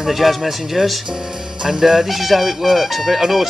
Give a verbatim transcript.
the Jazz Messengers, and uh, this is how it works. I know it's